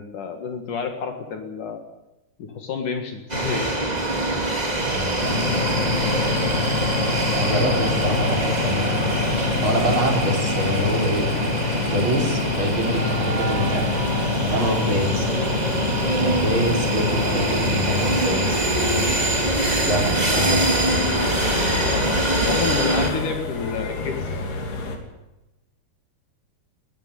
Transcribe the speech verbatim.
لازم تبقى عارف حركة ال- الحصان بيمشي ازاي. ما جربتش بصراحة الحوار ده. هو أنا بلعب بس اللي هو إيه، بدوس فيجيب لي التحكم المكان. أنا دايس دايس بيجيب لي التحكم المكان ازاي. لا مش عارف. لازم يبقى عندي ليه في الكتف.